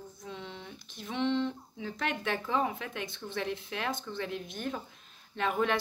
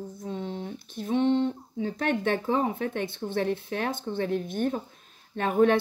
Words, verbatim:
vont, qui vont ne pas être d'accord en fait avec ce que vous allez faire, ce que vous allez vivre, la relation